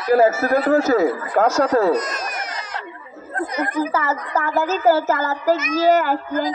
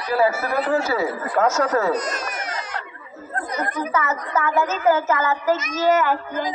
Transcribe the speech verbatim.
Accident হয়েছে কার সাথে? দাদা চালাতে গিয়ে অ্যাক্সিডেন্ট